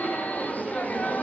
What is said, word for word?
(no speech)